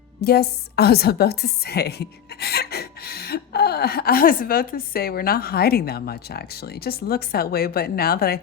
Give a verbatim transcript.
Yes, I was about to say. uh, I was about to say we're not hiding that much actually. It just looks that way, but now that I